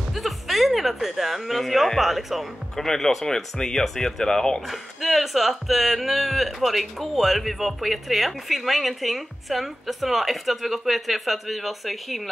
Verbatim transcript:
Du är så fin hela tiden, medan mm, jag bara liksom... Kommer glasögon helt snea, ser helt jävla hansigt. Nu är det så att eh, nu var det igår vi var på E tre. Vi filmade ingenting sen resten av efter att vi gått på E tre för att vi var så himla